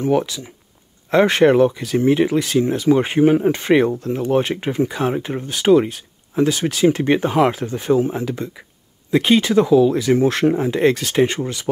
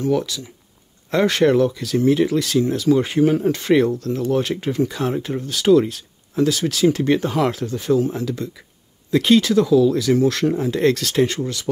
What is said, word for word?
Watson. Our Sherlock is immediately seen as more human and frail than the logic-driven character of the stories, and this would seem to be at the heart of the film and the book. The key to the whole is emotion and existential responsibility.